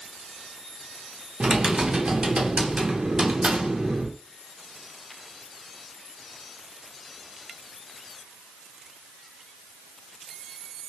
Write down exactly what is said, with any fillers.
(no speech)